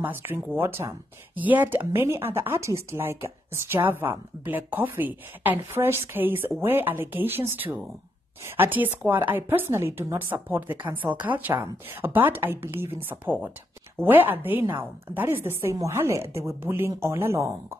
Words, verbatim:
must drink water. Yet many other artists like Sjava, Black Coffee, and Fresh Case were allegations too. At T-Squad, I personally do not support the cancel culture, but I believe in support. Where are they now? That is the same Mohale they were bullying all along.